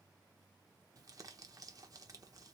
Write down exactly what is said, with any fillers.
(no speech)